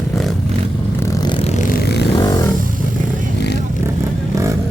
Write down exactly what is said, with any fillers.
(no speech)